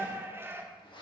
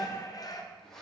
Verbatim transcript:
(no speech)